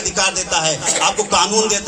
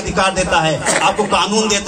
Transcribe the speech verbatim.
अधिकार देता है, आपको कानून देता है।